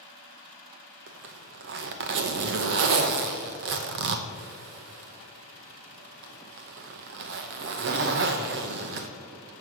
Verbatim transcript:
(no speech)